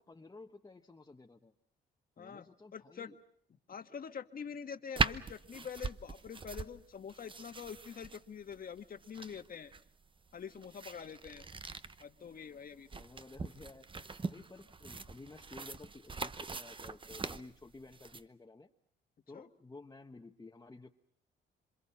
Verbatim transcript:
पंद्रह रुपए का एक समोसा दे रहा था। हाँ, सोचा भाई आजकल तो चटनी भी नहीं देते हैं भाई। चटनी पहले बाप रे, पहले तो समोसा इतना सा इतनी सारी चटनी देते थे, अभी चटनी भी नहीं देते हैं, खाली समोसा पकड़ा देते हैं। हद हो गई भाई अभी तो। भाई पर अभी मैं स्कूल गया था, छोटी बहन का एडमिशन कराने, तो वो मैम मिली थी हमारी जो